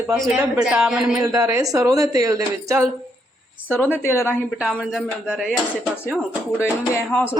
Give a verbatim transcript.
ਪਾਸ ਜਿਹੜਾ ਵਿਟਾਮਿਨ ਮਿਲਦਾ ਰਹੇ ਸਰੋਂ ਦੇ ਤੇਲ ਦੇ ਵਿੱਚ। ਚੱਲ ਸਰੋਂ ਦੇ ਤੇਲ ਰਾਹੀਂ ਵਿਟਾਮਿਨ ਜਾਂ ਮਿਲਦਾ ਰਹੇ ਆਸੇ ਪਾਸਿਓਂ, ਕੂੜੇ ਨੂੰ ਵੀ ਐ ਹੌਸਲਾ